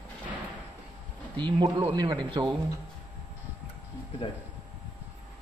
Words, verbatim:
tí một lộn lên vào điểm số cái này